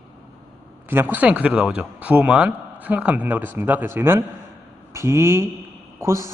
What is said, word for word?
그냥 코사인 그대로 나오죠. 부호만 생각하면 된다고 그랬습니다. 그래서 얘는 b 코사인